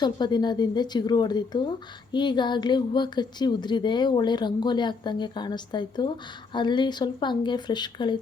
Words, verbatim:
ಸ್ವಲ್ಪ ದಿನದಿಂದ ಚಿಗುರು ಹೊಡೆದಿತ್ತು. ಈಗಾಗಲೇ ಹೂವು ಕಚ್ಚಿ ಉದುರಿದೆ. ಒಳ್ಳೆ ರಂಗೋಲಿ ಹಾಕ್ದಂಗೆ ಕಾಣಿಸ್ತಾ ಇತ್ತು. ಅಲ್ಲಿ ಸ್ವಲ್ಪ ಹಂಗೆ ಫ್ರೆಶ್ ಕಳೆ